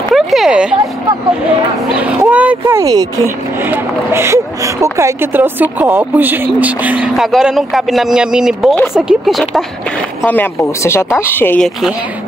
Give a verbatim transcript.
Por quê? Uai, Kaique. O Kaique trouxe o copo, gente. Agora não cabe na minha mini bolsa aqui, porque já tá... Ó, minha bolsa já tá cheia aqui.